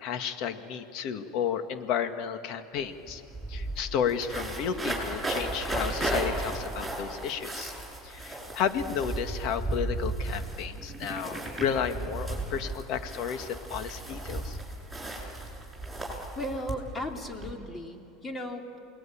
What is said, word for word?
hashtag Me Too, or environmental campaigns. Stories from real people change how society talks about those issues. Have you noticed how political campaigns now rely more on personal backstories than policy details? Well, absolutely. You know,